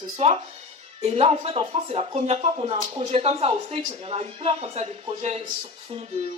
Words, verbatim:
ce soir. Et là, en fait, en France, c'est la première fois qu'on a un projet comme ça. Au States, il y en a eu plein comme ça, des projets sur fond de